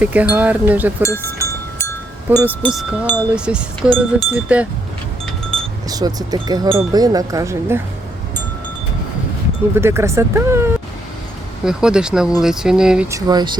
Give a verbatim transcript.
Таке гарне, вже порос... порозпускалося, скоро зацвіте. Що це таке? Горобина, кажуть, да? І буде красота. Виходиш на вулицю і не відчуваєш